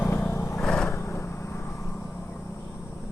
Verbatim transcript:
(no speech)